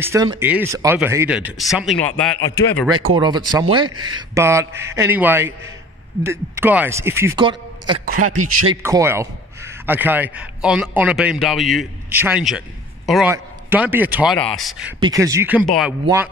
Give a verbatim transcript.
system is overheated, something like that. I do have a record of it somewhere, but anyway, guys, if you've got a crappy cheap coil, okay, on on a B M W, change it. All right, don't be a tight ass, because you can buy one